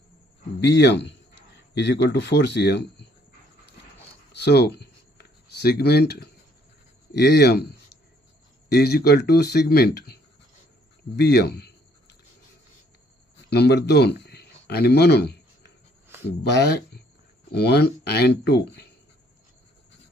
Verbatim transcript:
B M is equal to four C M. So segment A M is equal to segment B M. Number दोन, आणि म्हणून by one and to